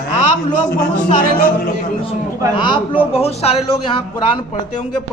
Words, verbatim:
आप लोग बहुत सारे लोग आप लोग बहुत सारे लोग यहाँ कुरान पढ़ते होंगे।